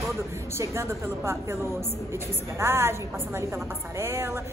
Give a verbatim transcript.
todo, chegando pelo, pelo edifício garagem, passando ali pela passarela.